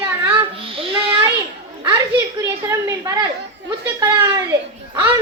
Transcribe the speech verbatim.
உண்மையாய் அரிசிக்குரிய சிலம்பின் பரல் முத்துக்களானது.